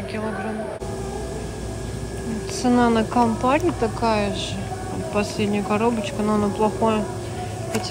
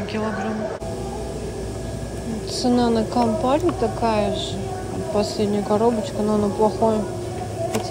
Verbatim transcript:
килограмм. Цена на компании такая же. Последняя коробочка, но она плохая.